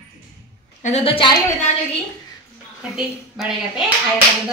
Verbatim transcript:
Nandito tayo, wait na lagi. Hati, barangay pe, ayaw ka